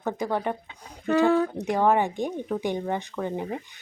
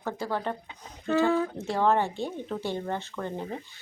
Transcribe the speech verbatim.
প্রত্যেক কটা পিঠা দেওয়ার আগে একটু তেল ব্রাশ করে নেবে।